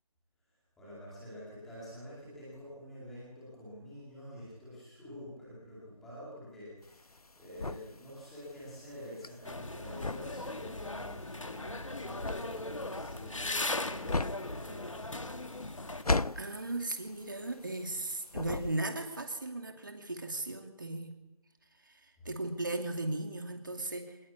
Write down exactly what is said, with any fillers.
Hola Marcela, ¿qué tal? Sabes que tengo un evento con niños y estoy súper preocupado porque eh, no sé qué hacer exactamente. Ah, sí, mira, es, no es nada fácil una planificación de, de cumpleaños de niños, entonces